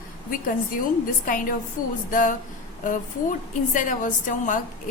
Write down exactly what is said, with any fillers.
we consume this kind of foods, the uh, food inside our stomach